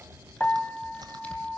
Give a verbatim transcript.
(no speech)